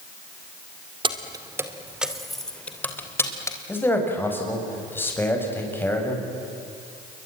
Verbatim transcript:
Is there a constable to spare to take care of her?